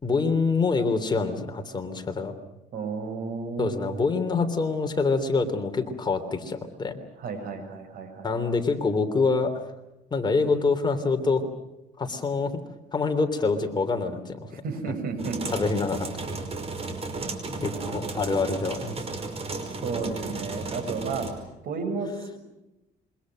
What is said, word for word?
母音も英語と違うんですね、発音の仕方が。おそうですね。母ー。音の発音の仕方が違うともう結構変わってきちゃうので。はいはいはいはいはい。なんで結構僕は、なんか英語とフランス語と発音、たまにどっちかどっちか分かんなくなっちゃいますね。風邪にならなくて。結構あるあるではね。そうですね。あとまあ、母音も